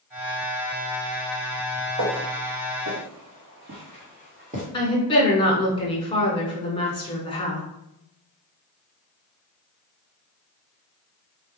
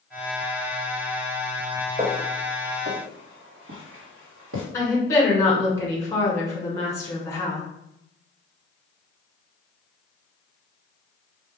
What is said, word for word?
I had better not look any farther for the master of the house.